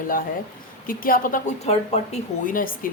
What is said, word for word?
मिला है कि क्या पता कोई थर्ड पार्टी हो ही ना इसके